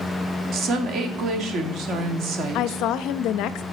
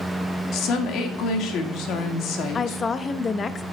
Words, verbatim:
Some eight glaciers are in sight. I saw him the next